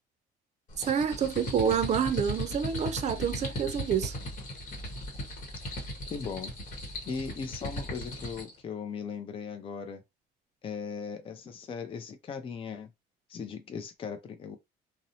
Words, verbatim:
Certo, eu fico aguardando. Você vai gostar, tenho certeza disso. Que bom. E, e só uma coisa que eu, que eu me lembrei agora. É, essa série, esse carinha, esse, de- esse cara,